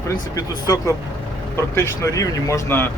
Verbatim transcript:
В принципі, тут стекла практично рівні, можна